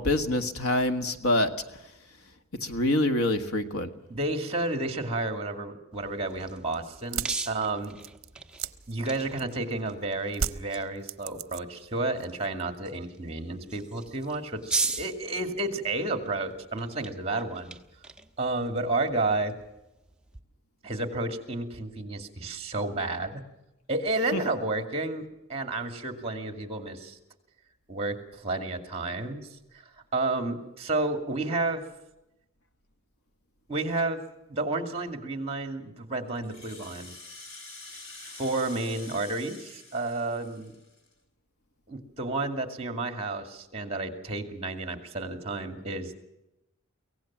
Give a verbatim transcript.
business times, but it's really, really frequent. They should they should hire whatever whatever guy we have in Boston. Um, you guys are kind of taking a very, very slow approach to it and trying not to inconvenience people too much, which it, it, it's a approach. I'm not saying it's a bad one. Um, but our guy, his approach inconvenienced me so bad. It, it ended up working, and I'm sure plenty of people missed work plenty of times. Um, so we have we have the orange line, the green line, the red line, the blue line. Four main arteries. Um, the one that's near my house and that I take ninety-nine percent of the time is